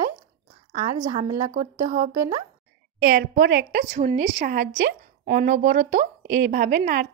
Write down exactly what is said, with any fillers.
আর ঝামেলা করতে হবে না। এরপর একটা ছুরির সাহায্যে অনবরত এইভাবে নাড়